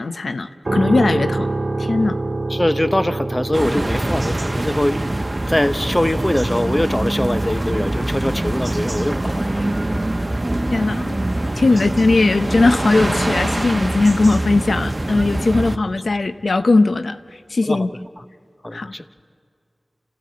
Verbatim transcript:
菜呢，可能越来越疼。天哪！是，就当时很疼，所以我就没放过。最后在校运会的时候，我又找了校外这一堆人，就悄悄潜入到学校，我又打了。天哪！听你的经历真的好有趣啊！谢谢你今天跟我分享。嗯，有机会的话我们再聊更多的。谢谢你。好的，好。